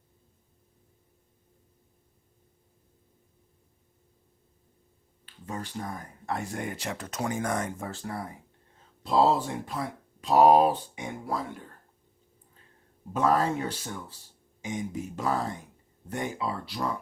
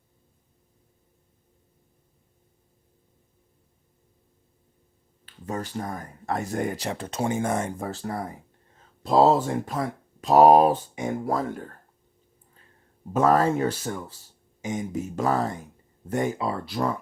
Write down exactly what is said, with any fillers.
Verse nine, Isaiah chapter twenty-nine, verse nine. Pause and punt, pause and wonder. Blind yourselves and be blind. They are drunk